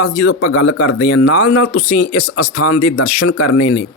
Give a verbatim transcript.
ਜਦੋਂ ਆਪਾਂ ਗੱਲ ਕਰਦੇ ਹਾਂ ਨਾਲ ਨਾਲ ਤੁਸੀਂ ਇਸ ਅਸਥਾਨ ਦੇ ਦਰਸ਼ਨ ਕਰਨੇ ਨੇ